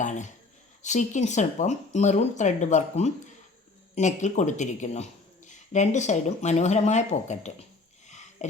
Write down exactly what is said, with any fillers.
ആണ്. സീക്വൻസിനൊപ്പം maroon thread വർക്കും നെക്കിൽ കൊടുത്തിരിക്കുന്നു. രണ്ട് സൈഡും മനോഹരമായ പോക്കറ്റ്.